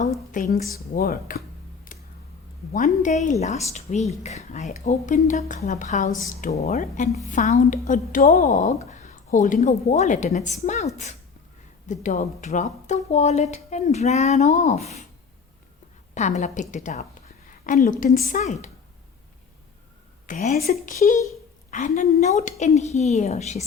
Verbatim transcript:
how things work. One day last week, I opened a clubhouse door and found a dog holding a wallet in its mouth. The dog dropped the wallet and ran off. Pamela picked it up and looked inside. "There's a key and a note in here," she